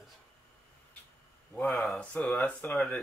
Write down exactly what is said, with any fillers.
Wow, so I started